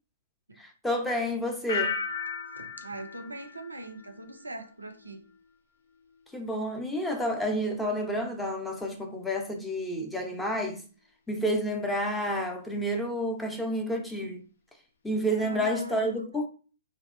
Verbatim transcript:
Tô bem, e você? Ah, eu tô bem também, tá tudo certo por aqui. Que bom. Menina, eu tava- a gente tava lembrando da nossa última conversa de, de animais, me fez lembrar o primeiro cachorrinho que eu tive. E me fez lembrar a história do porquê.